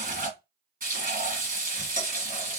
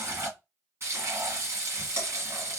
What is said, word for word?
(no speech)